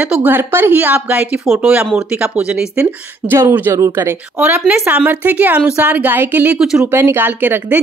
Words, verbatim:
तो घर पर ही आप गाय की फोटो या मूर्ति का पूजन इस दिन जरूर जरूर करें और अपने सामर्थ्य के अनुसार गाय के लिए कुछ रुपए निकाल के रख दे।